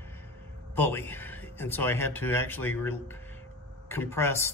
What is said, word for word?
fully. And so I had to actually re compress